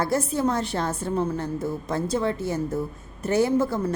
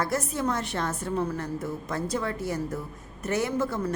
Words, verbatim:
అగస్త్య మహర్షి ఆశ్రమమునందు పంచవటి యందు త్రయంబకమున